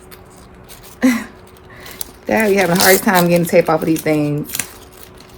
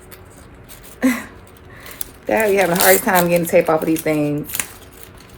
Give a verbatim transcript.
Dad, we having a hard time getting tape off of these things.